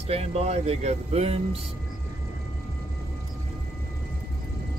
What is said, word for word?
Standby, there go the booms.